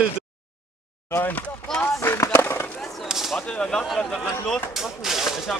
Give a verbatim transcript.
Nein. Was? Warte, dann lass, lass, lass los. Ich hab